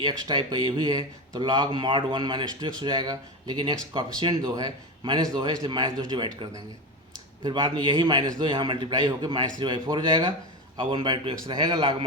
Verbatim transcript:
X type का ये भी है, तो log mod one minus two x हो जाएगा, लेकिन एक्स कॉफिशिएंट दो है, माइनस दो है, इसलिए माइनस दो से डिवाइड कर देंगे। फिर बाद में यही माइनस दो यहाँ मल्टीप्लाई होकर माइनस थ्री बाई फोर हो जाएगा और वन बाई टू एक्स रहेगा, लॉग